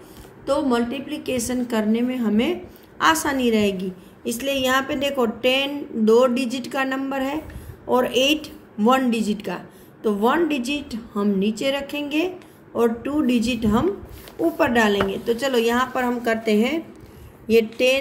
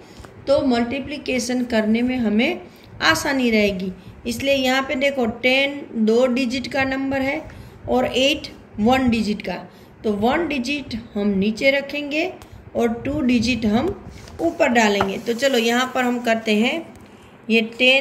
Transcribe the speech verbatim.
तो मल्टीप्लिकेशन करने में हमें आसानी रहेगी। इसलिए यहाँ पे देखो टेन दो डिजिट का नंबर है और एट वन डिजिट का, तो वन डिजिट हम नीचे रखेंगे और टू डिजिट हम ऊपर डालेंगे। तो चलो यहाँ पर हम करते हैं, ये टेन